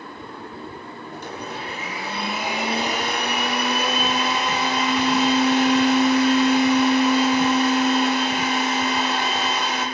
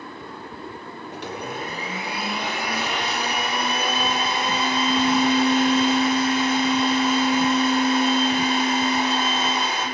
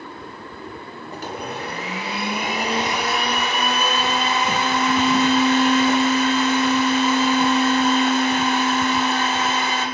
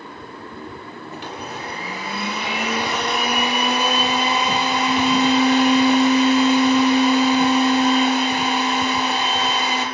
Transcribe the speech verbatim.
(no speech)